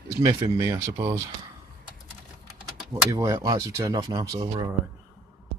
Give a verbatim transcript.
It's miffing me, I suppose. Well, either way, lights have turned off now, so we're alright.